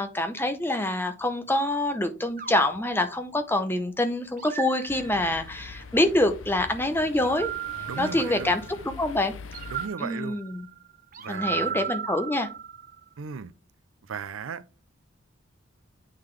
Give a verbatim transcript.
Ờ, cảm thấy là không có được tôn trọng hay là không có còn niềm tin, không có vui khi mà biết được là anh ấy nói dối, Đúng nó như thiên vậy về luôn. cảm xúc, đúng hông bạn? Đúng như vậy luôn. Ừm, mình Và hiểu, để mình thử nha. Ừm, và á